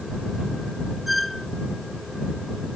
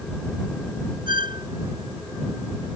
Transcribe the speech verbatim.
(no speech)